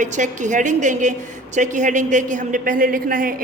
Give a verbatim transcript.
Check की heading देंगे। Check की हेडिंग दे के हमने पहले लिखना है